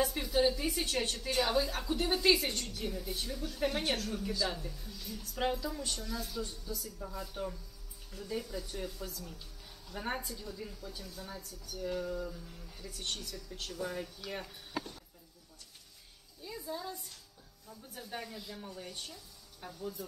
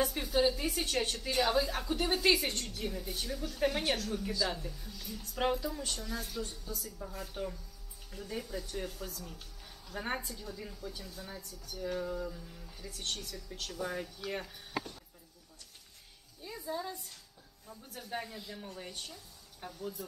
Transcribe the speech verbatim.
З півтори тисячі, а чотири, а ви, а куди ви тисячу дінете? Чи ви будете монетку кидати? Справа в тому, що у нас досить багато людей працює по ЗМІ. дванадцять годин, потім дванадцять тридцять шість відпочивають, є перебувають. І зараз, мабуть, завдання для малечі або